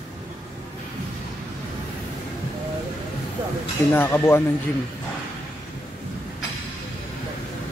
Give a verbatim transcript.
Pinakabuuan ng gym.